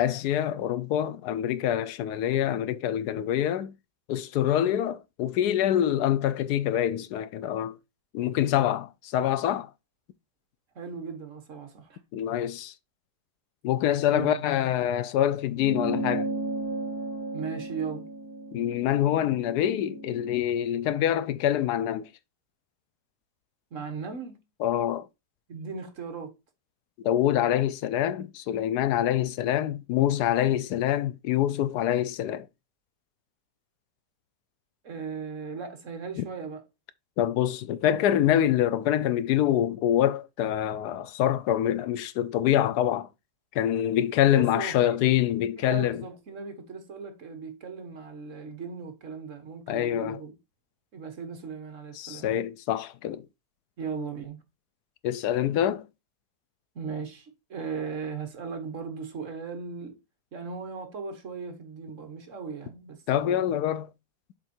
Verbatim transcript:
آسيا، أوروبا، أمريكا الشمالية، أمريكا الجنوبية، أستراليا، وفي اللي هي الأنتاركتيكا باين اسمها كده. اه ممكن سبعة سبعة صح؟ حلو جدا، اه سبعة صح. نايس. ممكن أسألك بقى سؤال في الدين ولا حاجة؟ ماشي يلا. من هو النبي اللي اللي كان بيعرف يتكلم مع النمل؟ مع النمل؟ اه اديني اختيارات. داوود عليه السلام، سليمان عليه السلام، موسى عليه السلام، يوسف عليه السلام. آه لا، سهلها لي شوية بقى. طب بص، فاكر النبي اللي ربنا كان مديله قوات آه، خارقة م- مش للطبيعة طبعا، كان بيتكلم مع بص هو الشياطين اه بيتكلم. بالظبط، في نبي كنت لسه اقول لك بيتكلم مع ال- الجن والكلام ده، ممكن يبقى هو أيوه. هو. يبقى سيدنا سليمان عليه السلام. سي- صح كده. يلا بينا. اسأل أنت. ماشي، أه هسألك برضو سؤال، يعني هو يعتبر شوية في الدين بقى، مش قوي يعني، بس طب يلا برضو. جرب.